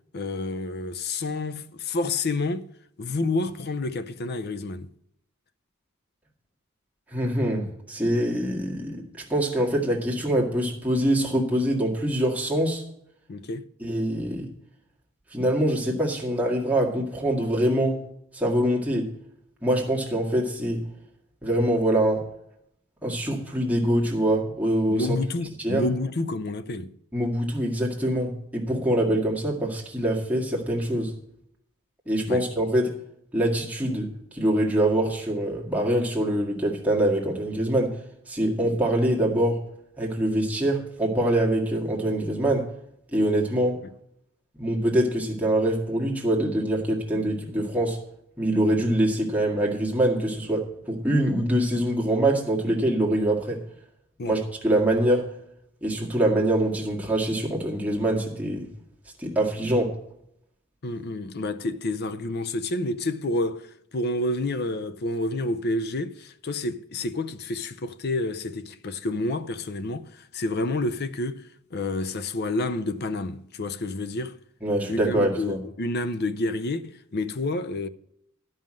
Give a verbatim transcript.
euh, sans forcément vouloir prendre le capitanat à Griezmann. Mhm. C'est, je pense qu'en fait, la question, elle peut se poser, se reposer dans plusieurs sens. Ok? Et finalement, je ne sais pas si on arrivera à comprendre vraiment sa volonté. Moi, je pense qu'en fait, c'est vraiment, voilà, un surplus d'ego, tu vois, au, au sein du Mobutu, vestiaire. Mobutu comme on l'appelle. Mobutu, exactement. Et pourquoi on l'appelle comme ça? Parce qu'il a fait certaines choses. Et je Ouais. pense qu'en fait, l'attitude qu'il aurait dû avoir sur, euh, bah, rien que sur le, le capitana avec Antoine Griezmann, c'est en parler d'abord avec le vestiaire, en parler avec euh, Antoine Griezmann. Et honnêtement, bon, peut-être que c'était un rêve pour lui, tu vois, de devenir capitaine de l'équipe de France, mais il aurait dû le laisser quand même à Griezmann, que ce soit pour une ou deux saisons grand max, dans tous les cas, il l'aurait eu après. Moi, je Ouais. pense que la manière, et surtout la manière dont ils ont craché sur Antoine Griezmann, c'était, c'était affligeant. Hum, hum. Bah, tes, tes arguments se tiennent, mais tu sais, pour, euh, pour en revenir, euh, pour en revenir au P S G, toi, c'est, c'est quoi qui te fait supporter euh, cette équipe? Parce que moi, personnellement, c'est vraiment le fait que euh, ça soit l'âme de Paname. Tu vois ce que je veux dire? Ouais, je suis Une d'accord âme avec de, toi. une âme de guerrier. Mais toi, euh,